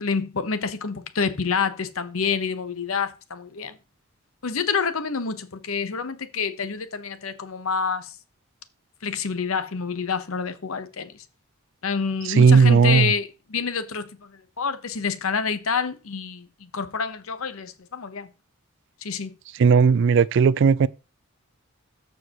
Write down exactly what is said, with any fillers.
le mete así con un poquito de pilates también y de movilidad, que está muy bien. Pues yo te lo recomiendo mucho porque seguramente que te ayude también a tener como más flexibilidad y movilidad a la hora de jugar el tenis. Sí, mucha gente no. viene de otros tipos de deportes y de escalada y tal y incorporan el yoga y les, les va muy bien. Sí, sí. Sí, no, mira que lo que me cuenta